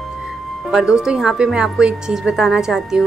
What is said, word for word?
और दोस्तों यहाँ पे मैं आपको एक चीज़ बताना चाहती हूँ